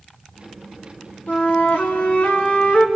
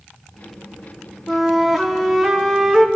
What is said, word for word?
(no speech)